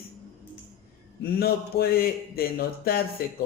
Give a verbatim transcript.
no puede denotarse como